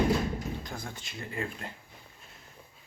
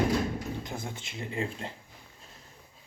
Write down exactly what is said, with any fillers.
Təzə tikili evdir.